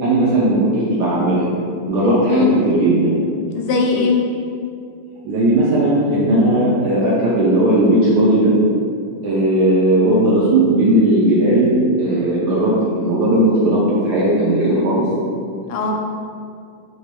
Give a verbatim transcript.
أنا مثلًا لمّا كنت باعملها، جرّبت حاجات إمم. كتير جدًا. زي إيه؟ زي مثلًا إن أنا آآ أركب اللي هو الbeach buggy ده آآ وأفضل أسوق بين الجبال. آآ جرّبت الموضوع ده ما كنتش جرّبته في حياتي قبل كده خالص. آه.